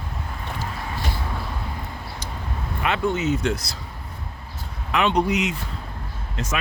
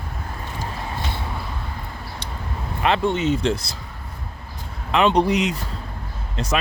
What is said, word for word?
I believe this. I don't believe in science.